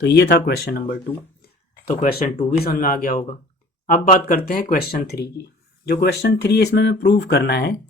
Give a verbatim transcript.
तो ये था क्वेश्चन नंबर टू। तो क्वेश्चन टू भी समझ में आ गया होगा। अब बात करते हैं क्वेश्चन थ्री की। जो क्वेश्चन थ्री है इसमें हमें प्रूव करना है